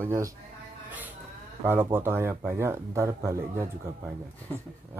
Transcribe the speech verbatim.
Pokoknya kalau potongannya banyak, ntar baliknya juga banyak.